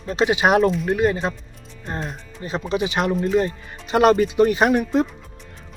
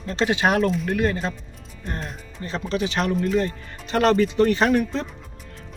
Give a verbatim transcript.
มันก็จะช้าลงเรื่อยๆนะครับอ่านี่ครับมันก็จะช้าลงเรื่อยๆถ้าเราบิดลงอีกครั้งหนึ่งปุ๊บ